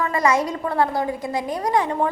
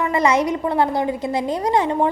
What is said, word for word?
ലൈവിൽ ഇപ്പോൾ നടന്നുകൊണ്ടിരിക്കുന്നത് നിവിൻ അനുമോൾ